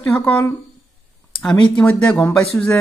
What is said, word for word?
ছাত্ৰীসকল আমি ইতিমধ্যে গম পাইছো যে